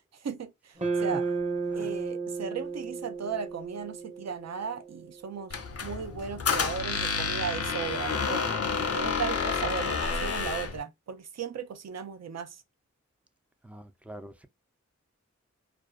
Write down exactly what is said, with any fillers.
O sea, eh, se reutiliza toda la comida, no se tira nada y somos muy buenos creadores de comida de sobra, ¿viste? No tal cosa, bueno, hacemos la otra, porque siempre cocinamos de más. Ah, claro, sí.